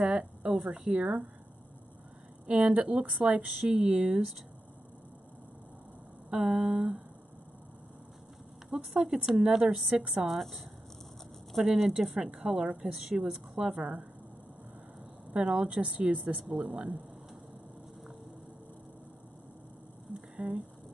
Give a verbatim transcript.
set over here, and it looks like she used uh, looks like it's another six-aught, but in a different color because she was clever. But I'll just use this blue one. Okay.